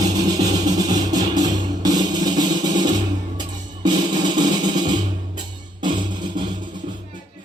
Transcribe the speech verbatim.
(no speech)